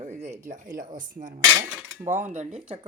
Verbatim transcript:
ఇది ఇట్లా ఇలా వస్తుంది అనమాట. బాగుందండి చక్కగా.